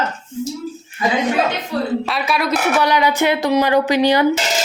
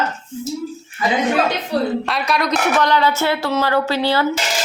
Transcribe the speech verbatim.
আর কারো কিছু বলার আছে তোমার ওপিনিয়ন?